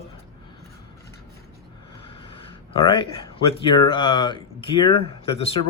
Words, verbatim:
All right, with your uh, gear that the servo